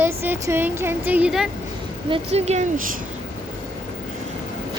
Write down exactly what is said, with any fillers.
Burası Turing Kent'e giden metro gelmiş.